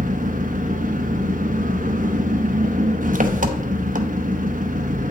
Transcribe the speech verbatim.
(no speech)